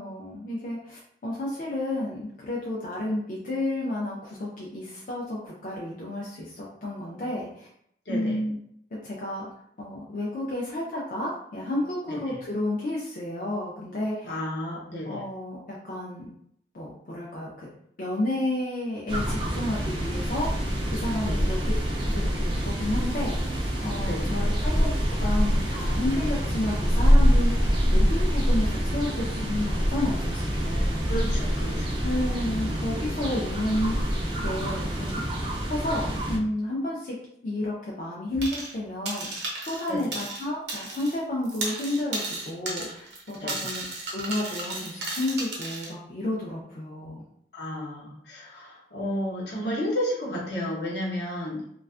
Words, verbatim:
어 이게 어 사실은 그래도 나름 믿을 만한 구석이 있어서 국가를 이동할 수 있었던 건데 네네. 음 그 제가 어 외국에 살다가 예 한국으로 네네. 들어온 케이스예요. 근데 아 네네. 어 약간 뭐 뭐랄까요? 그 연애에 집중하기 위해서 그 사람이 여기 이렇게 온 거긴 한데 어 네. 저의 삶의 기반이 다 한국이었지만 이 사람이 모든 부분에서 채워줄 수는 없잖아요 사실은. 그렇죠, 그렇죠. 음 거기서 오는 게 좀 커서 음 한 번씩 이렇게 마음이 힘들 때면 네네. 쏟아내다가 어 상대방도 힘들어지고 그러다 네. 보면 불화도 한 번씩 생기고 막 이러더라고요. 아. 어 정말 힘드실 것 같아요. 왜냐면